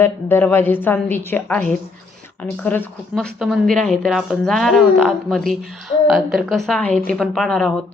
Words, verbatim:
दरवाजे चांदीचे आहेत आणि खरंच खूप मस्त मंदिर आहे. तर आपण जाणार आहोत आतमध्ये, तर कसं आहे ते पण पाहणार आहोत.